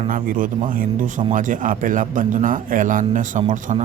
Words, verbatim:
ના વિરોધમાં હિન્દુ સમાજે આપેલા બંધના એલાનને સમર્થન